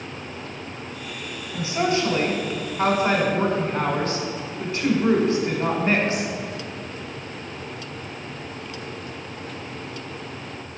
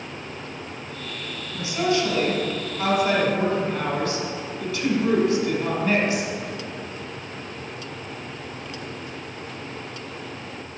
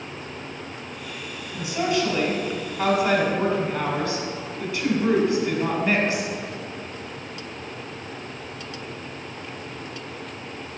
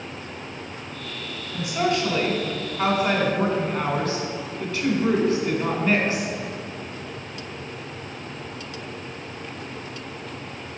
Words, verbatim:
Essentially, outside of working hours, the two groups did not mix.